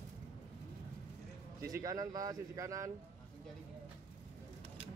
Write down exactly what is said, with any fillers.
Sisi kanan Pak, sisi kanan.